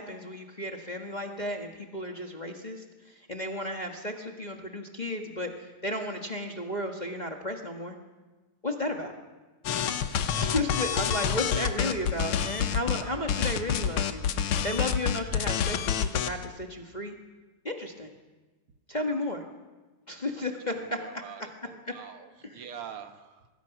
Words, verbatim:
happens when you create a family like that and people are just racist and they want to have sex with you and produce kids, but they don't want to change the world so you're not oppressed no more. What's that about? I'm like, what's that really about, man? How, how much do they really love you? They love you enough to have sex with you but not to set you free? Interesting. Tell me more. Yeah,